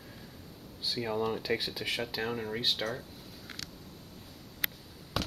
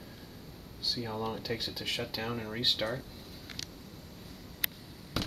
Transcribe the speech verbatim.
See how long it takes it to shut down and restart.